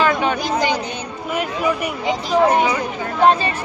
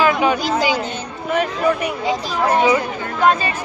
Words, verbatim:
Not floating. No, it's floating. It's floating.